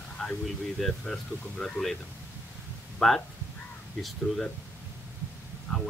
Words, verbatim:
I will be the first to congratulate them. But it's true that our